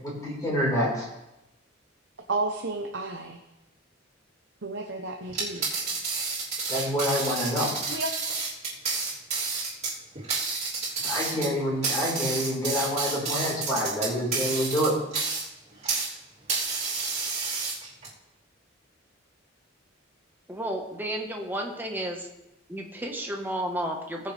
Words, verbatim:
with the internet. The all-seeing eye. Whoever that may be. That's what I want to know. Yep. I can't even, I can't even get out one of the plant spots. I just can't even do it. Well, Daniel, one thing is, you piss your mom off. You're